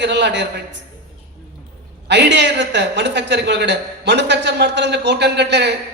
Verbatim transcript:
ಇರಲ್ಲ dear friends. Idea ಇರುತ್ತೆ manufacturing ಒಳಗಡೆ. ಮ್ಯಾನುಫ್ಯಾಕ್ಚರ್ ಮಾಡ್ತಾರೆ ಅಂದ್ರೆ ಕೋಟ್ಯಾನ್ ಗಟ್ಟಲೆ